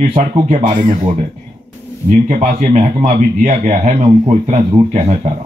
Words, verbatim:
सड़कों के बारे में बोल रहे थे, जिनके पास ये महकमा भी दिया गया है, मैं उनको इतना जरूर कहना चाह रहा हूं